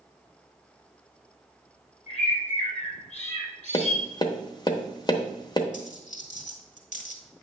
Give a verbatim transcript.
(no speech)